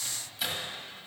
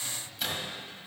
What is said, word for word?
(no speech)